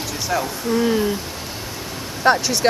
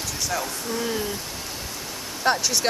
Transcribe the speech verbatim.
itself. Mm. Batteries go